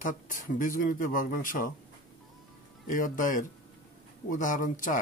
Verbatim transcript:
অর্থাৎ বীজগণিতীয় ভগ্নাংশ এই অধ্যায়ের উদাহরণ চার।